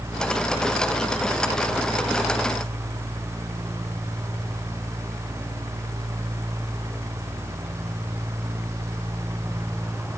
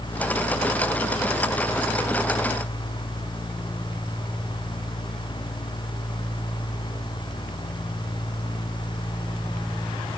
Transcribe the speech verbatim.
(no speech)